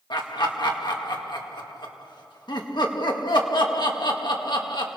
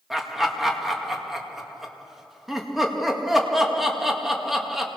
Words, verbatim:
(no speech)